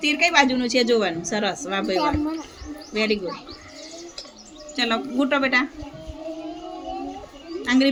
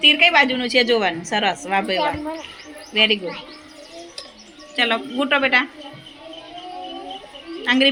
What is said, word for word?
તીર કઈ બાજુનું છે જોવાનું. સરસ, વાહ ભાઈ વાહ, વેરી ગુડ. ચલો ગૂંટો બેટા, આંગળી